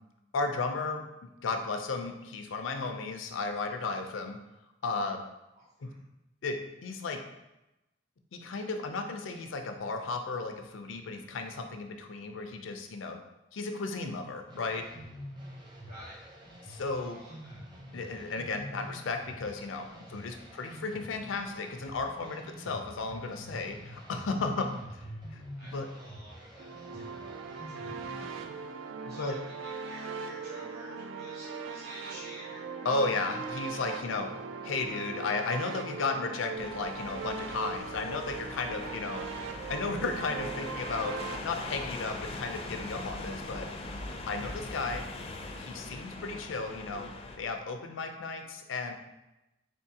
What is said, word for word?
Our drummer, God bless him, he's one of my homies, I ride or die with him, uh, it he's like he kind of I'm not gonna say he's like a bar hopper or like a foodie, but he's kinda something in between where he just, you know he's a cuisine lover, right? So and and again, mad respect because, you know, food is pretty freaking fantastic, it's an art form in of itself is all I'm gonna say. Um, but but Oh, yeah, he's like, you know, "Hey, dude, I I know that we've gotten rejected, like, you know, a bunch of times. I know that you're kind of, you know I know we're kind of thinking about not hanging up and kind of giving up on this, but I know this guy, he seems pretty chill, you know, they have open mic nights, and